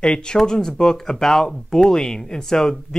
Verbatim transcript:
a children's book about bullying. And so